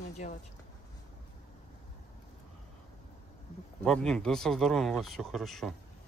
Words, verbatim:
делать. Бабнин, да со здоровьем у вас все хорошо.